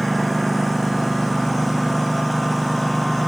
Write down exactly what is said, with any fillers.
(no speech)